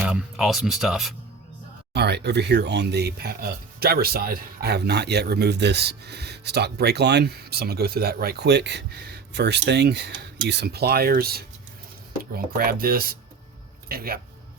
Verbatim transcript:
Um, awesome stuff. All right, over here on the uh, driver's side, I have not yet removed this stock brake line, so I'm gonna go through that right quick. First thing, use some pliers. We're gonna grab this, and we got